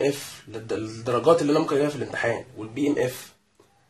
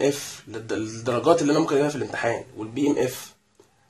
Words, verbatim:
اف الدرجات اللي انا ممكن اجيبها في الامتحان، والبي ام اف